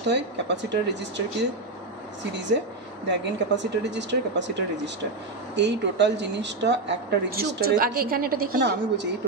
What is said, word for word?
হয় ক্যাপাসিটর রেজিস্টারকে সিরিজে, দেখেন ক্যাপাসিটর রেজিস্টার ক্যাপাসিটর রেজিস্টার এই টোটাল জিনিসটা একটা রেজিস্টারে। আগে এখানে এটা দেখি না, আমি বলছি এই